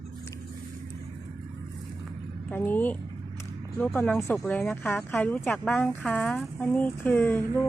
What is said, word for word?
ตอนนี้ลูกกำลังสุกเลยนะคะใครรู้จักบ้างคะว่านี่คือลูก